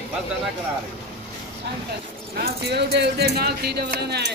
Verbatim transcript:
बस दाना करा रहे। ना सीधे उधर उधर ना सीधे वाला ना